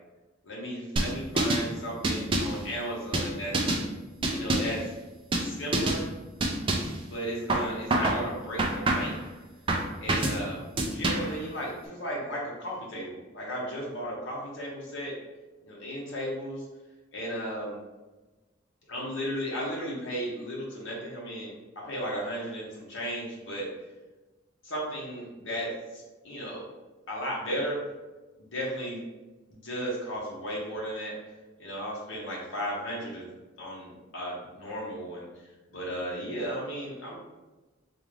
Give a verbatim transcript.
let me let me find something on Amazon that's you know that's similar, but it's gonna it's not gonna break the bank. And uh, generally, like just like like a coffee table. Like I just bought a coffee table set, you know, the end tables, and um, I'm literally I literally paid little to nothing. I mean, I paid like a hundred and some change, but something that's you know a lot better definitely does cost way more than that. You know, I'll spend like five hundred on a normal one. But uh, yeah, I mean, I'm